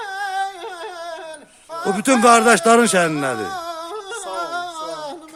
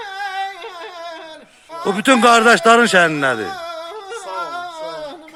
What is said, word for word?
O bütün kardeşlerin şenlidir.